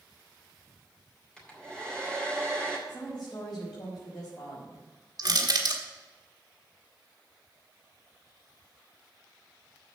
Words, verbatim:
Some of the stories were told for this volume.